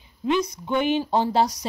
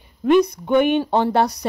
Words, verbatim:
risk going under